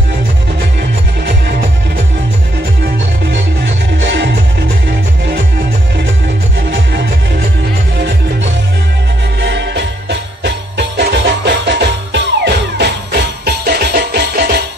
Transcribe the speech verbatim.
(no speech)